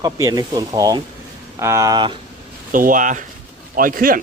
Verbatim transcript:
ก็เปลี่ยนในส่วนของอ่าตัวออยล์เครื่อง